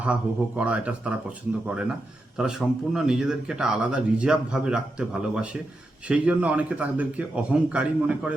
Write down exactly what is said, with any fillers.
হা হো হো করা এটা তারা পছন্দ করে না। তারা সম্পূর্ণ নিজেদেরকে একটা আলাদা রিজার্ভ ভাবে রাখতে ভালোবাসে। সেই জন্য অনেকে তাদেরকে অহংকারী মনে করে,